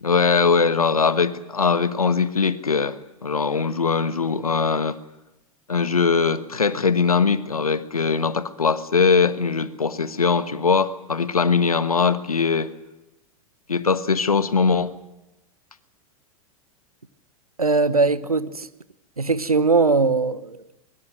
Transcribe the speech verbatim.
Ouais, ouais, genre avec avec Hansi Flick, euh, genre on joue un jeu un, un jeu très très dynamique avec euh, une attaque placée, un jeu de possession, tu vois, avec Lamine Yamal qui est qui est assez chaud en ce moment. Euh, bah écoute, effectivement.